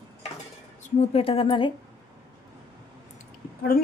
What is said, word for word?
Smooth PETA करणार आहे. काढून